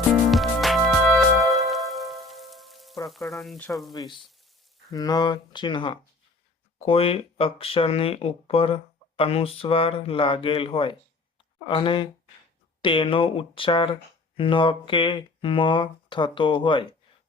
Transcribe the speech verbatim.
પ્રકરણ છવ્વીસ. ન ચિહ્ન. કોઈ અક્ષરની ઉપર અનુસ્વાર લાગેલ હોય અને તેનો ઉચ્ચાર ન કે મ થતો હોય